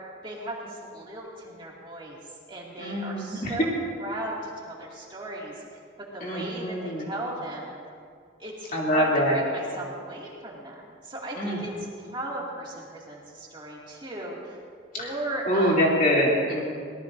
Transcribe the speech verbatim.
they have this lilt in their voice, and they are Mhm. so proud to tell their stories, but the way that they Mhm. tell them, it's I love hard to that. break myself away from them. So I think Mm. it's how a person presents a story too, or, Ooh, that's um good. Mm.